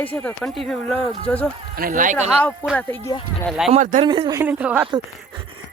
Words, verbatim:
છે તો continue vlog જોજો અને લાઈક અને હાવ પૂરા થઈ ગયા. અમાર ધર્મેશભાઈ ની તો વાત